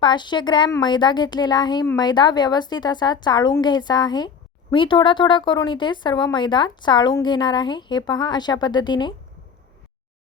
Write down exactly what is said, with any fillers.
पाचशे ग्रॅम मैदा घेतलेला आहे। मैदा व्यवस्थित असा चाळून घ्यायचा आहे। मी थोडा थोडा करून इथे सर्व मैदा चाळून घेणार आहे। हे पहा अशा पद्धतीने।